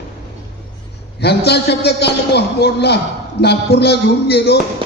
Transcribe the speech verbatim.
ह्यांचा शब्द काल बोर्डला नागपूरला घेऊन गेलो.